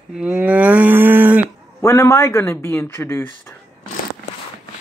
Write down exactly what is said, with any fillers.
When am I gonna be introduced?